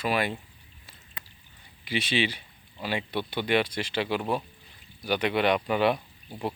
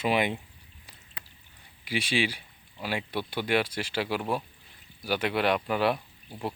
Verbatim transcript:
সময় কৃষির অনেক তথ্য দেওয়ার চেষ্টা করব যাতে করে আপনারা উপকৃত